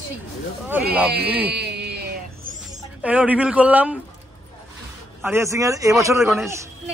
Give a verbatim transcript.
Lovely এও reveal করলাম area Singh এর এই বছরের গণেশ।